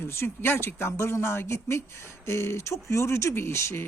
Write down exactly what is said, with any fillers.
Çünkü gerçekten barınağa gitmek e, çok yorucu bir iş.